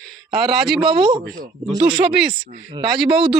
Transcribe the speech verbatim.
আর রাজীব বাবু দুশো পিস রাজীব বাবু